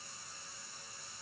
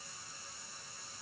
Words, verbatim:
(no speech)